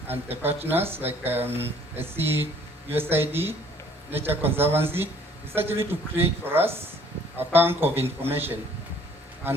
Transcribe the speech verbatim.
and the partners like um, I see U S A I D, Nature Conservancy, is actually to create for us a bank of information. And